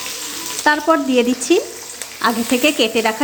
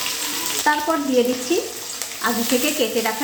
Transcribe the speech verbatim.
তারপর দিয়ে দিচ্ছি আগে থেকে কেটে রাখা